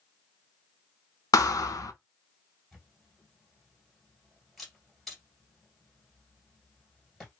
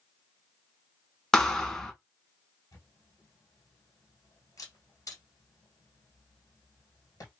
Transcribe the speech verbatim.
(no speech)